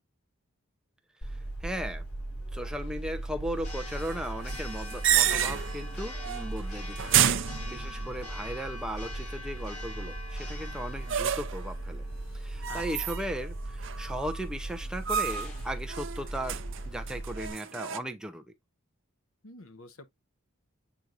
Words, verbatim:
হ্যাঁ, সোশ্যাল মিডিয়ার খবর ও প্রচারণা অনেকের মত মতভাব কিন্তু উম বদলে দিতে পারে। বিশেষ করে ভাইরাল বা আলোচিত যে গল্পগুলো, সেটা কিন্তু অনেক দ্রুত প্রভাব ফেলে। তাই আচ্ছা। এসবের সহজে বিশ্বাস না করে আগে সত্যতা যাচাই করে নেওয়াটা অনেক জরুরি। হুম, বুঝতে